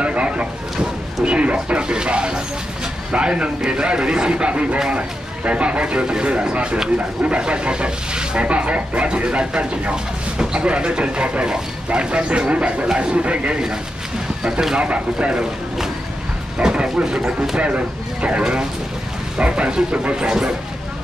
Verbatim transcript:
来搞抢，有水无？这白百来，来两皮就爱卖你四百几块来，五百块招一个来，三条你来，五百块抽到，五百块多一个来等钱哦。啊，过来要真抽到无？来三片五百块，来四片给你了。反正老板不在了，老板为什么不在了？走了。老板是怎么走的？